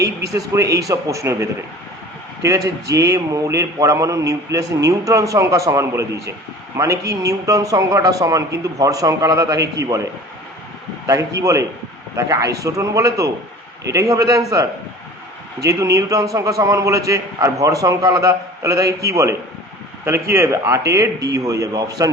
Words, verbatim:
এই বিশেষ করে এই সব প্রশ্নের ভেতরে, ঠিক আছে। যে মৌলের পরমাণু নিউক্লিয়াসে নিউট্রন সংখ্যা সমান বলে দিয়েছে, মানে কি নিউটন সংখ্যাটা সমান কিন্তু ভর সংখ্যা আলাদা, তাকে কি বলে? তাকে কি বলে? তাকে আইসোটোন বলে। তো এটাই হবে তো অ্যান্সার। যেহেতু নিউটন সংখ্যা সমান বলেছে আর ভর সংখ্যা আলাদা, তাহলে তাকে কি বলে? তাহলে কী হবে? আটের ডি হয়ে যাবে, অপশান